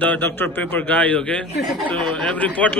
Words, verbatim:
The Doctor Paper guy, okay? So every pot